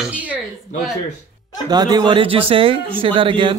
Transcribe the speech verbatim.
Cheers. No cheers. Daddy, what did you say? Say that again.